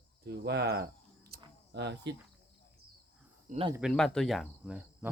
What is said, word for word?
ถือว่าเอ่อคิดน่าจะเป็นบ้านตัวอย่างนะเนาะ